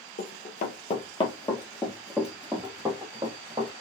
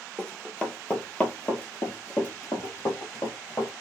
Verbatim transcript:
(no speech)